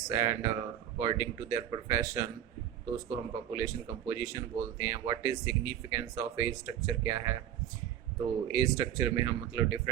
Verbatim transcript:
And according to their profession, तो उसको हम पॉपुलेशन कंपोजिशन बोलते हैं। What is significance of as structure क्या है, तो एज स्ट्रक्चर में हम मतलब डिफरेंट